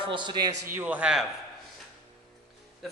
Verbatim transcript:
students you will have.